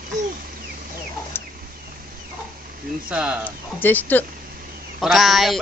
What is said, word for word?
just ఒక